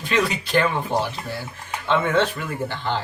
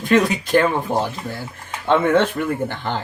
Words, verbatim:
really camouflage, man. I mean, that's really gonna hide.